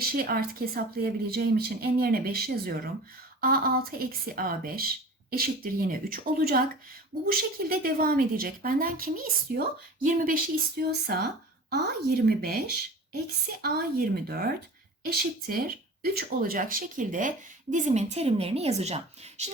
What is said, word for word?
beşi artık hesaplayabileceğim için en yerine beş yazıyorum. A altı eksi A beş eşittir yine üç olacak. Bu bu şekilde devam edecek. Benden kimi istiyor? yirmi beşi istiyorsa A yirmi beş eksi A yirmi dört eşittir üç olacak şekilde dizimin terimlerini yazacağım. Şimdi